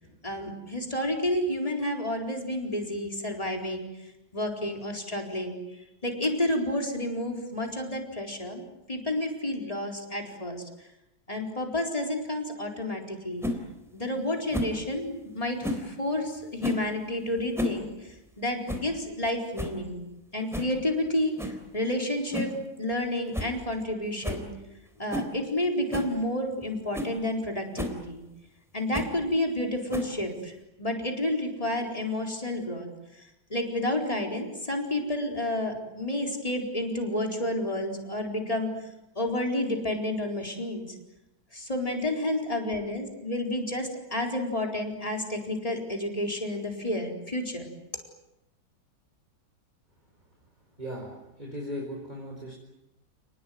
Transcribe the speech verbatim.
Um, historically, humans have always been busy surviving, working, or struggling. Like, if the robots remove much of that pressure, people may feel lost at first. And purpose doesn't come automatically. The robot generation might force humanity to rethink that gives life meaning. And creativity, relationship, learning, and contribution, uh, it may become more important than productivity. And that could be a beautiful shift, but it will require emotional growth. Like without guidance, some people uh, may escape into virtual worlds or become overly dependent on machines. So, mental health awareness will be just as important as technical education in the fear, future. Yeah, it is a good conversation.